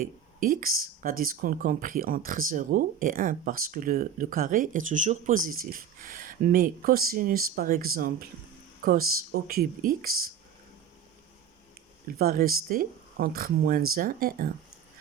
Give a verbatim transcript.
x غادي تكون compris entre zéro et un parce que le, le carré est toujours positif. Mais cosinus par exemple, cos au cube x, il va rester entre moins un et un.